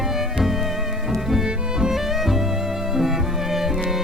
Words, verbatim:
(no speech)